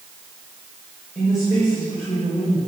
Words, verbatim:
In the spaces between the windows,